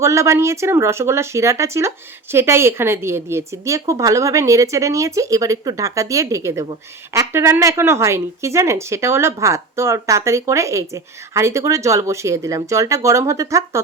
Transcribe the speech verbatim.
রসগোল্লা বানিয়েছিলাম, রসগোল্লা শিরাটা ছিল সেটাই এখানে দিয়ে দিয়েছি, দিয়ে খুব ভালোভাবে নেড়ে চেড়ে নিয়েছি। এবার একটু ঢাকা দিয়ে ঢেকে দেবো। একটা রান্না এখনো হয়নি, কি জানেন, সেটা হলো ভাত। তো তাড়াতাড়ি করে এই যে হাঁড়িতে করে জল বসিয়ে দিলাম, জলটা গরম হতে থাক।